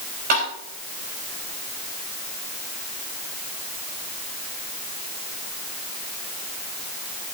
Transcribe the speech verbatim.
(no speech)